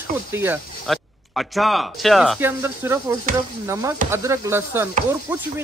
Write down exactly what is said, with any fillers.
होती है। अच्छा अच्छा, इसके अंदर सिर्फ और सिर्फ नमक, अदरक, लहसुन और कुछ भी